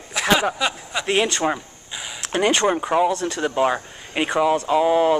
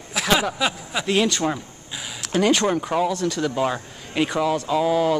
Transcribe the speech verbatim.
How about the inchworm? An inchworm crawls into the bar, and he crawls all